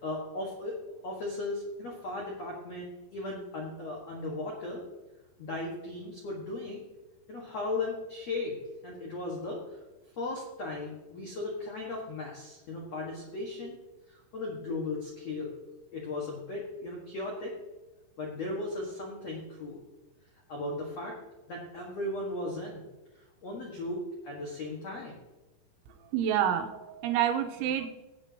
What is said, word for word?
uh, of, officers, you know, fire department, even un, uh, underwater dive teams were doing, you know, howl and shake. And it was the first time we saw the kind of mass, you know, participation on a global scale. It was a bit, you know, chaotic, but there was a something cool about the fact that everyone was in on the joke at the same time. Yeah, and I would say